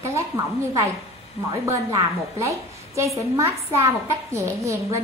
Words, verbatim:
cái led mỏng như vậy, mỗi bên là một led. Trang sẽ massage một cách nhẹ nhàng lên